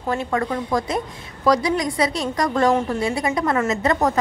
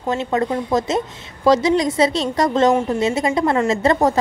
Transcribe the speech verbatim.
కొని పడుకొని పోతే పొద్దున్న లేచేసరికి ఇంకా గ్లో ఉంటుంది. ఎందుకంటే మనం నిద్రపోతాం